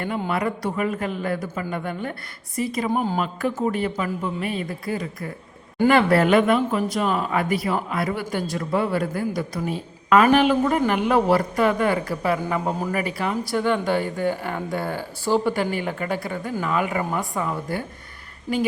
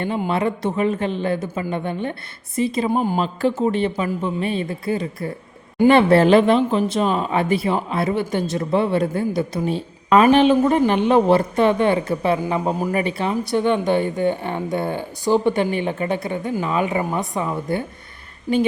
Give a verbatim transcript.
ஏன்னா மரத்துகள்களில் இது பண்ணதால சீக்கிரமாக மக்கக்கூடிய பண்புமே இதுக்கு இருக்குது. என்ன விலை தான் கொஞ்சம் அதிகம், அறுபத்தஞ்சு ரூபா வருது இந்த துணி. ஆனாலும் கூட நல்ல ஒர்த்தாக தான் இருக்குது. பாரு, நம்ம முன்னாடி காமிச்சது அந்த இது அந்த சோப்பு தண்ணியில் கிடக்கிறது நாலரை மாதம் ஆகுது. நீங்கள்